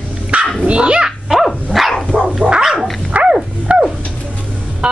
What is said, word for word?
Yeah. Oh. Oh. Oh. Oh.